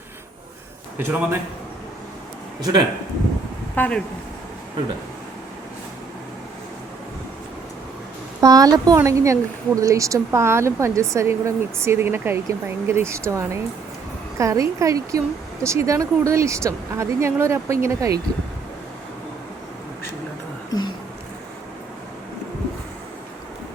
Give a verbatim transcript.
യശോട്ടൻ വന്നേ. യശോട്ടൻ പാലപ്പം ആണെങ്കിൽ ഞങ്ങൾക്ക് കൂടുതൽ ഇഷ്ടം പാലും പഞ്ചസാരയും കൂടെ മിക്സ് ചെയ്ത് ഇങ്ങനെ കഴിക്കാൻ ഭയങ്കര ഇഷ്ടമാണ്. കറിയും കഴിക്കും, പക്ഷെ ഇതാണ് കൂടുതൽ ഇഷ്ടം. ആദ്യം ഞങ്ങളൊരപ്പം ഇങ്ങനെ കഴിക്കും.